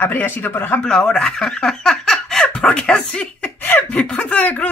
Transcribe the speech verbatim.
habría sido, por ejemplo, ahora. Porque así mi punto de cruz